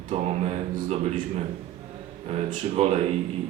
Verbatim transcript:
to my zdobyliśmy trzy gole i, i